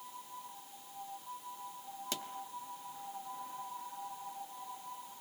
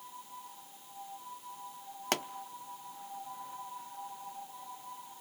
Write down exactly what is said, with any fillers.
(no speech)